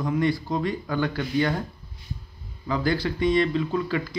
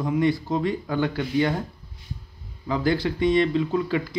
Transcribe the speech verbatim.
तो हमने इसको भी अलग कर दिया है। आप देख सकते हैं ये बिल्कुल कट